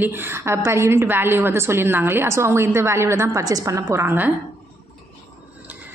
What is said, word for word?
per unit value வந்து சொல்லியிருந்தாங்க இல்லையா. ஸோ அவங்க இந்த வேல்யூவில் தான் பர்ச்சேஸ் பண்ண போகிறாங்க.